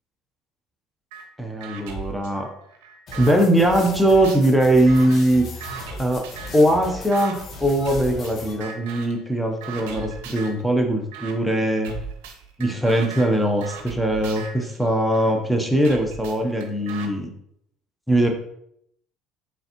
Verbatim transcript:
E allora, bel viaggio, ti direi eh, o Asia o America Latina, quindi più che altro devo andare a scoprire un po' le culture differenti dalle nostre, cioè ho questo piacere, questa voglia di, di vedere.